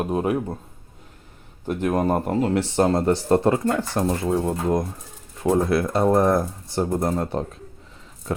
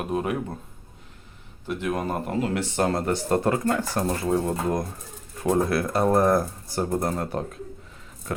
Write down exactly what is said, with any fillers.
кладу рибу, тоді вона там, ну, місцями десь доторкнеться, можливо, до фольги, але це буде не так.